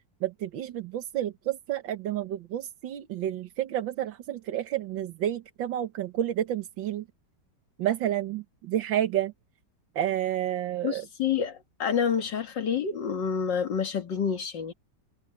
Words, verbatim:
ما بتبقيش بتبصي للقصه قد ما بتبصي للفكره مثلا اللي حصلت في الاخر، ان ازاي اجتمعوا وكان كل ده تمثيل مثلا. دي حاجه. آه بصي، انا مش عارفه ليه ما ما شدنيش يعني.